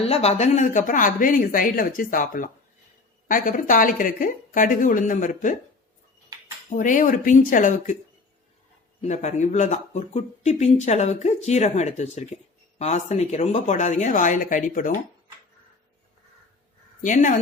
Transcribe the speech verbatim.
நல்லா வதங்கினதுக்கு அப்புறம் அதுவே நீங்க சைட்ல வச்சு சாப்பிடலாம். அதுக்கப்புறம் தாளிக்கிறதுக்கு கடுகு உளுந்தம்பருப்பு ஒரே ஒரு பிஞ்ச் அளவுக்கு, இந்த பாருங்க இவ்வளவுதான், ஒரு குட்டி பிஞ்ச் அளவுக்கு ஜீரகம் எடுத்து வச்சிருக்கேன். வாசனைக்கு ரொம்ப போடாதீங்க, வாயில கடிப்படும். எண்ணெய் வந்து